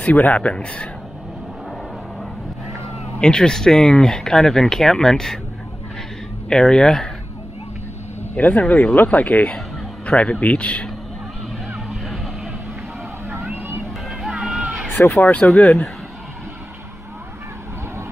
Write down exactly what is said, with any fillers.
See what happens. Interesting kind of encampment area. It doesn't really look like a private beach. So far, so good.